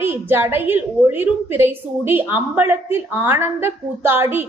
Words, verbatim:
ஜடையில் ஒளிரும் பிறை சூடி அம்பலத்தில் ஆனந்த கூத்தாடி